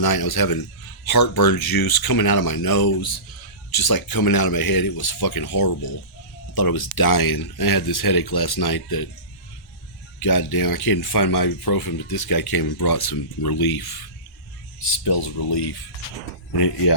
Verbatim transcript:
night. I was having heartburn juice coming out of my nose, just like coming out of my head. It was fucking horrible. I thought I was dying. I had this headache last night that, goddamn, I can't find my ibuprofen, but this guy came and brought some relief. Spells relief. And it, yeah.